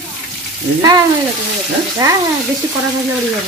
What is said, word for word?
হ্যাঁ হয়ে গেছে হয়ে গেছে হ্যাঁ হ্যাঁ বেশি কড়া ভাজলে উড়ে যাবে